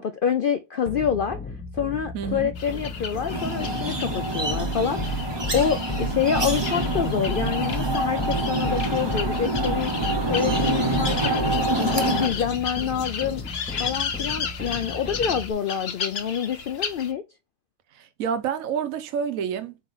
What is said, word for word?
Önce kazıyorlar, sonra Hı-hı. tuvaletlerini yapıyorlar, sonra üstünü kapatıyorlar falan. O şeye alışmak da zor. Yani nasıl herkes sana bakıyor, görecek seni, öğretmenin yaparken bizleri izlenmen lazım falan filan. Yani o da biraz zorlardı beni. Onu düşündün mü hiç? Ya ben orada şöyleyim.